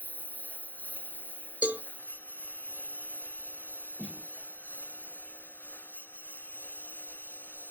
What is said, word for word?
(no speech)